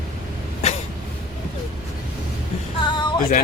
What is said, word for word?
Is that